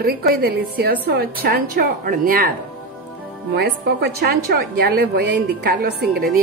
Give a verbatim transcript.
Rico y delicioso chancho horneado. Como es poco chancho, ya les voy a indicar los ingredientes.